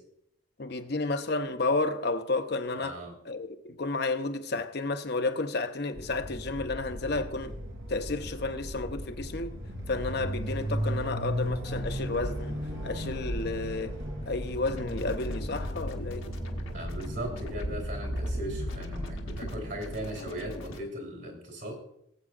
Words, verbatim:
بيديني مثلا باور او طاقه ان انا اه. آه، يكون معايا لمده ساعتين مثلا، وليكن ساعتين ساعه الجيم اللي انا هنزلها يكون تاثير الشوفان لسه موجود في جسمي، فان انا بيديني طاقه ان انا اقدر مثلا اشيل وزن، اشيل آه، اي وزن يقابلني، صح ولا ايه؟ آه، بالظبط كده، ده فعلا تأثير الشوفان، انك بتاكل حاجة فيها نشويات بطيئة الامتصاص